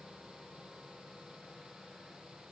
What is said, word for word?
(no speech)